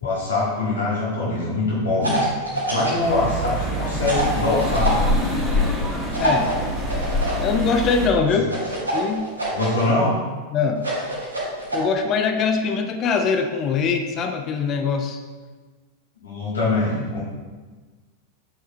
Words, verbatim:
O assado culinário japonesa, muito bom. Mas o assado você consegue dosar. É, eu não gostei não, viu? E... Gostou não? Não. Eu gosto mais daquelas pimentas caseiras com leite, sabe? Aquele negócio. Bom também.